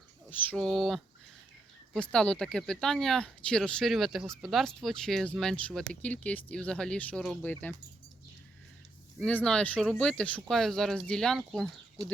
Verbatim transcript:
що постало таке питання, чи розширювати господарство, чи зменшувати кількість і взагалі що робити. Не знаю, що робити, шукаю зараз ділянку, куди